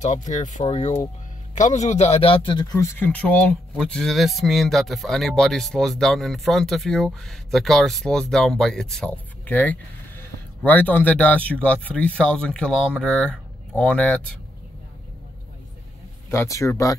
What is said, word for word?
up here for you. Comes with the adapted cruise control, which this means that if anybody slows down in front of you, the car slows down by itself. Okay, right on the dash you got three thousand kilometer on it. That's your back